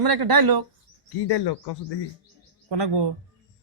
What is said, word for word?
আমার একটা ডায়লগ। কি ডায়লগ কস দেখি? কোনা গো